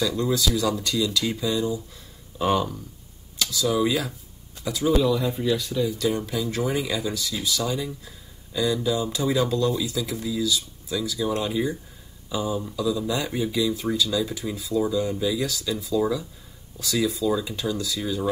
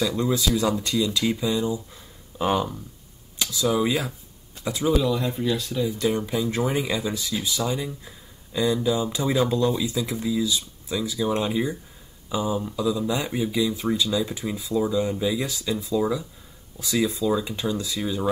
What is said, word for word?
Saint Louis, he was on the T N T panel. Um, so, yeah, that's really all I have for you guys today. Is Darren Pang joining, Evan S C U signing. And um, tell me down below what you think of these things going on here. Um, other than that, we have Game three tonight between Florida and Vegas in Florida. We'll see if Florida can turn the series around.